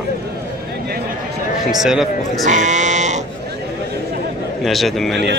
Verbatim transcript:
خمسة آلاف وخمسمية. نعجة دمانية